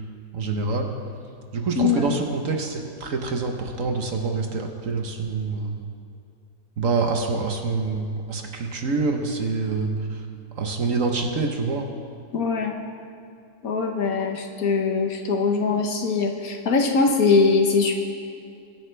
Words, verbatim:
en général. Du coup, je trouve que dans ce contexte, c'est très très important de savoir rester appelé à son, bah, à son, à son, à sa culture, c'est, euh, à son identité, tu vois. Ouais. Ouais, ben, je te, je te rejoins aussi. En fait, je pense que c'est c'est